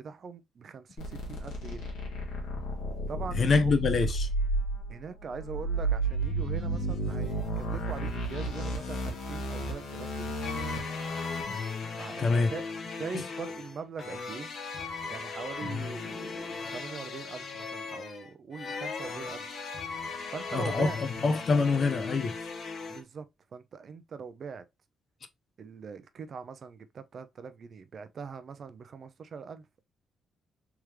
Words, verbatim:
بتاعهم بخمسين ستين ألف جنيه. طبعا هناك ببلاش. هناك عايز اقول لك عشان يجوا هنا مثلا هيكلفوا عليك الجهاز ده مثلا ألفين او ثلاث آلاف جنيه. تمام. شايف فرق المبلغ قد ايه؟ يعني حوالي ثمانية وأربعين ألف مثلا او قول خمسة وأربعين ألف. فانت لو بعت اضعاف ثمنه هنا. ايوه بالظبط. فانت انت لو بعت القطعه مثلا جبتها ب ثلاثة آلاف جنيه بعتها مثلا ب خمستاشر ألف